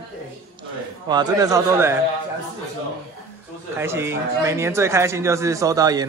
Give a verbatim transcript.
哇，真的超多的，开心！每年最开心就是收到盐。